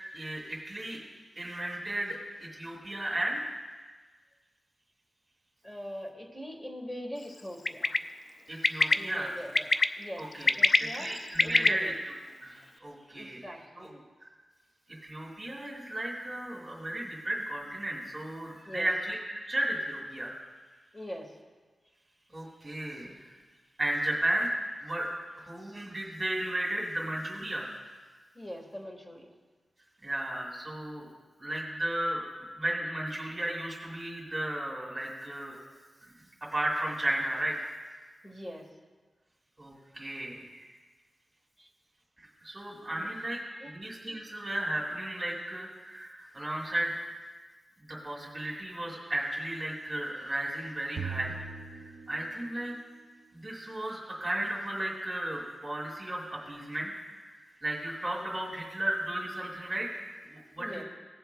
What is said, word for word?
Italy invaded Ethiopia and Uh, Italy invaded Ethiopia. Ethiopia. Invaded. Yes, Okay, Ethiopia Italy invaded invaded. Ethiopia. Okay, so Exactly. Ethiopia is like a, a very different continent. So they Yes. actually captured Ethiopia. Yes. Okay, and Japan. What? Whom did they invaded? The Manchuria. Yes, the Manchuria. Yeah. So like the when Manchuria used to be the like uh, apart from China, right? Yes. Okay. So I mean, like these things were happening like uh, alongside the possibility was actually like uh, rising very high. I think like this was a kind of a like uh, policy of appeasement. Like you talked about Hitler doing something, right? What did Yes.